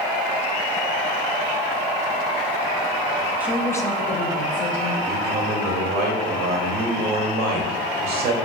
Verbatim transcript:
Junior sophomore, the right of our newborn light is set